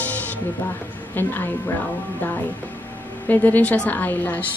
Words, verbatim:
Diba? And eyebrow dye. Pwede rin siya sa eyelash.